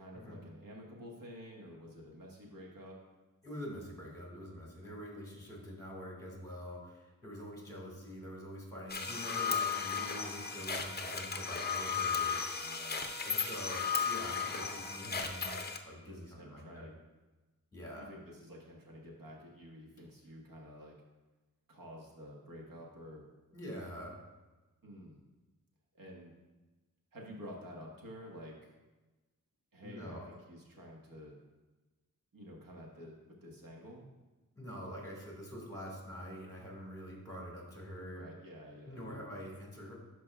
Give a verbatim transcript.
kind of like an amicable thing, or was it a messy breakup? It was a messy breakup. It was a messy. Their relationship did not work as well. There was always jealousy. There was always fighting. You know, like, and so, yeah, like, this is him trying to. Yeah, I think this is like him trying to get back at you. He thinks you kind of like caused the breakup, or yeah. Mm. And have you brought that up to her? Like, hey, no. I think he's trying to, you know, come at the with this angle. No, like I said, this was last night, and I haven't really brought it up to her. Right, yeah, yeah. Nor have I answered her